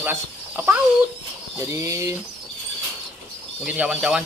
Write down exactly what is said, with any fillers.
kelas PAUD. Jadi mungkin kawan-kawan